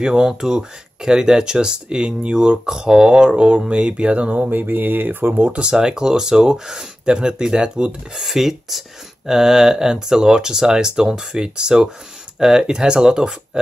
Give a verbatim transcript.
you want to carry that just in your car, or maybe, I don't know, maybe for a motorcycle or so, definitely that would fit, uh, and the larger size don't fit. So uh, it has a lot of